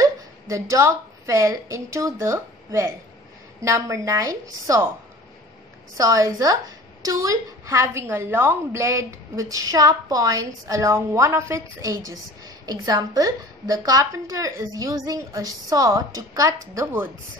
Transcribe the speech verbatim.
The dog fell into the well. Number nine. Saw. Saw is a tool having a long blade with sharp points along one of its edges. Example, the carpenter is using a saw to cut the woods.